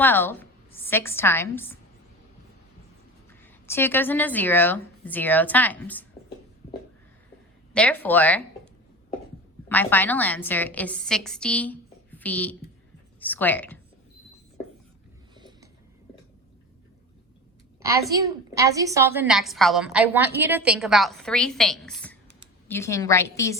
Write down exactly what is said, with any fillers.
twelve six times. two goes into zero, zero times. Therefore, my final answer is sixty feet squared. As you, as you solve the next problem, I want you to think about three things. You can write these